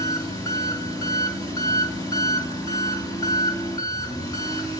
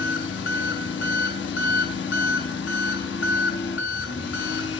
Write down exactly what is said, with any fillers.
(no speech)